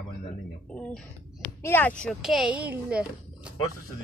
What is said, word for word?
Vi lascio che il...